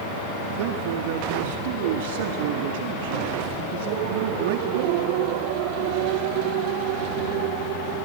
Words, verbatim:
Thankfully, they're still centre of attention. It's all great.